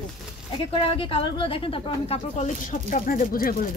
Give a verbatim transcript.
এক এক করে আগে কালারগুলো দেখেন, তারপর আমি কাপড় কোয়ালিটি সবটা আপনাদের বুঝিয়ে বলে